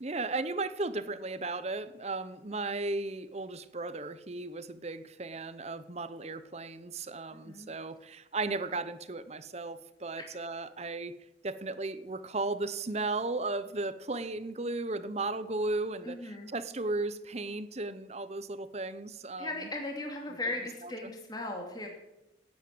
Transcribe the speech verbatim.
Yeah, and you might feel differently about it. Um, my oldest brother, he was a big fan of model airplanes, um, Mhm. so I never got into it myself, but, uh, I definitely recall the smell of the plane glue or the model glue and the Mhm. testors paint and all those little things, Yeah, they um, and they do have a very big nostalgia. distinct smell too.